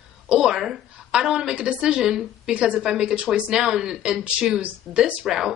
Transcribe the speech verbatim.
Or I don't want to make a decision because if I make a choice now and, and choose this route,